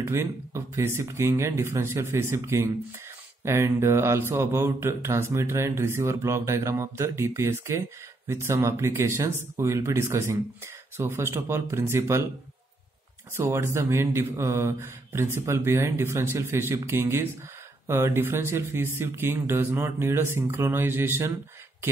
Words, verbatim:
between phase shift keying and differential phase shift keying, and uh, also about transmitter and receiver block diagram of the D P S K with some applications we will be discussing. So first of all, principle. So what is the main uh, principle behind differential phase shift keying is uh, differential phase shift keying does not need a synchronization